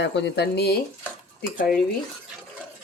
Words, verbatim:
கொஞ்சம் தண்ணியை ஊற்றி கழுவி